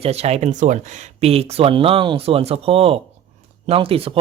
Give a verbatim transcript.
จะใช้เป็นส่วนปีกส่วนน่องส่วนสะโพกน่องติดสะโพก